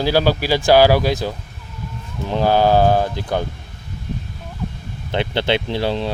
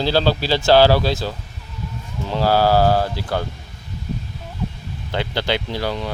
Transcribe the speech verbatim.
nila magbilad sa araw guys, oh, yung mga decal type na type nilang